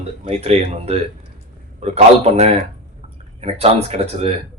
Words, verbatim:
மைத்ரேயன் வந்து ஒரு கால் பண்ணேன், எனக்கு சான்ஸ் கிடைச்சது